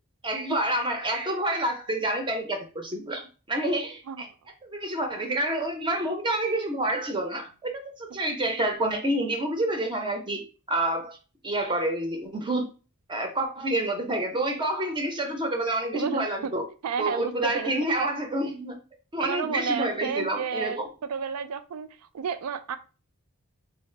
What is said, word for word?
একবার আমার এত ভয় লাগছে যে আমি প্যানিক অ্যাটাক করছি পুরো। মানে এত বেশি ভয় পেয়েছি, কারণ ওই মানে মুভিটা অনেক বেশি ভয় ছিল না, ওইটা তো সোসাইটি একটা কোন একটা হিন্দি মুভি ছিল যেখানে আর কি আহ ইয়া করে ওই যে ভূত কফি এর মধ্যে থাকে, তো ওই কফি জিনিসটা তো ছোটবেলায় অনেক বেশি ভয় লাগতো, তো ওর আর কি নেওয়া যেত অনেক বেশি ভয় পেয়েছিলাম এরকম ছোটবেলায় যখন যে